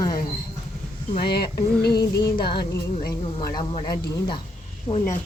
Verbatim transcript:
ਮੈਂ ਅੰਨੀ ਦੀਂਦਾ ਨਹੀਂ ਮੈਨੂੰ ਮਾੜਾ ਮਾੜਾ ਦੀਂਦਾ ਉਹਨਾਂ